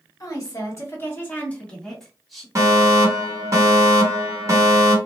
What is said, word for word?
Try, sir, to forget it and forgive it. Sh